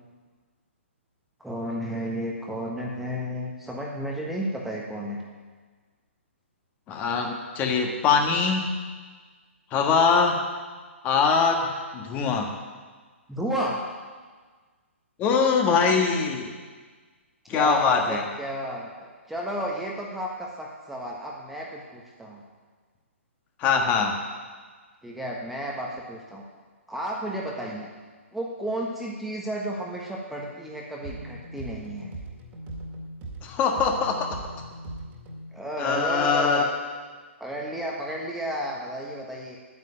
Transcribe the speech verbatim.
कौन है ये, कौन है? समझ मुझे नहीं पता है कौन है। आ, चलिए, पानी, हवा, आग, धुआं। धुआं। ओ भाई, क्या क्या बात बात है, है। क्या बात है। चलो ये तो था आपका सख्त सवाल, अब मैं कुछ पूछता हूँ। हाँ हाँ। ठीक है, मैं अब आपसे पूछता हूँ। आप मुझे बताइए, वो कौन सी चीज है जो हमेशा बढ़ती है कभी घटती नहीं है? अ, ओहो, पकड़ लिया पकड़ लिया, बताइए बताइए।